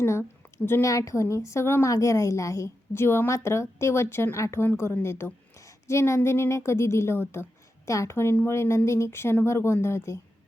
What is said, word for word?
जुन्या आठवणी सगळं मागे राहिलं आहे. जीवा मात्र ते वचन आठवण करून देतो जे नंदिनीने कधी दिलं होतं. त्या आठवणींमुळे नंदिनी क्षणभर गोंधळते.